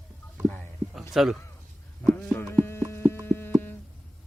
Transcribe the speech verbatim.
चालू